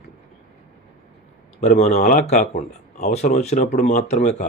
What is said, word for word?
మరి మనం అలా కాకుండా అవసరం వచ్చినప్పుడు మాత్రమే కాదు,